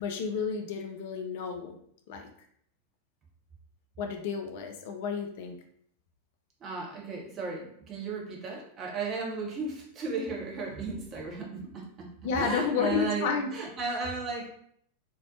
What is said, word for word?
but she really didn't really know like what the deal was. Or what do you think? Ah, okay, sorry. Can you repeat that? I, I am looking to the, her, her Instagram. Yeah, don't worry, and it's like, fine. I, I'm like,